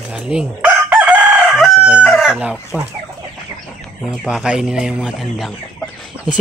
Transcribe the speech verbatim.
Galing. Sabay magkalaw pa. Yung pakainin na yung mga tandang.